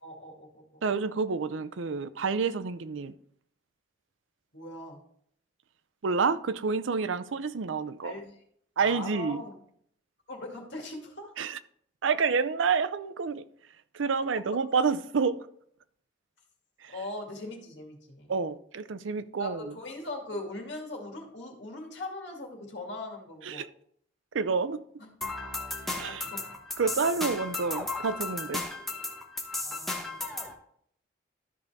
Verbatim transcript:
나 어어어어어. 요즘 그거 보거든. 그 발리에서 생긴 일. 뭐야? 몰라? 그 조인성이랑 소지섭 나오는 거. 알지? 알지? 아, 그걸 왜 갑자기 봐? 아, 그 옛날 한국 드라마에 너무 빠졌어. 어, 근데 재밌지, 재밌지. 어, 일단 나 그 재밌고, 조인성 그 울면서 울음 우, 울음 참으면서 그 전화하는 거 그거. 그거. 어, 그거. 그거 짤로 먼저 봤었는데. 아.